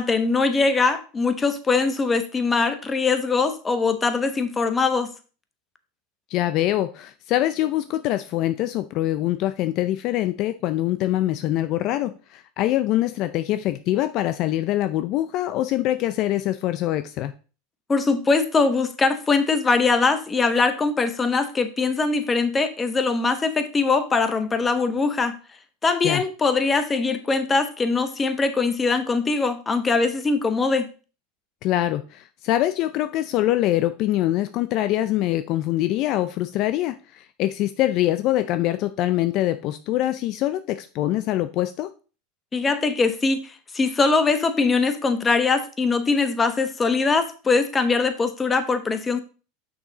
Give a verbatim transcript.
no llega, muchos pueden subestimar riesgos o votar desinformados. Ya veo. Sabes, yo busco otras fuentes o pregunto a gente diferente cuando un tema me suena algo raro. ¿Hay alguna estrategia efectiva para salir de la burbuja o siempre hay que hacer ese esfuerzo extra? Por supuesto, buscar fuentes variadas y hablar con personas que piensan diferente es de lo más efectivo para romper la burbuja. Ya. También podrías seguir cuentas que no siempre coincidan contigo, aunque a veces incomode. Claro, sabes, yo creo que solo leer opiniones contrarias me confundiría o frustraría. ¿Existe el riesgo de cambiar totalmente de postura si solo te expones al opuesto? Fíjate que sí, si solo ves opiniones contrarias y no tienes bases sólidas, puedes cambiar de postura por presión